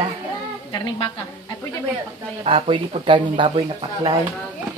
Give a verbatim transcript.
Karning baka. Ay, pwede ba paklay? Ah, pwede po karning baboy na paklay.